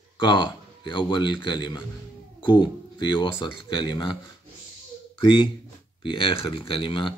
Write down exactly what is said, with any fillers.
قا في أول الكلمة، كو في وسط الكلمة، قي في آخر الكلمة،